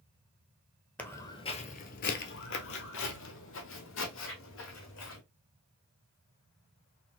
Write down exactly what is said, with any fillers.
(no speech)